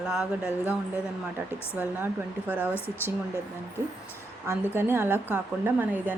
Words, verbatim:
అలాగా డల్గా ఉండేదన్నమాట టిక్స్ వలన. ట్వంటీ ఫోర్ అవర్స్ ఇచ్చింగ్ ఉండేది దానికి. అందుకని అలా కాకుండా మనం ఇది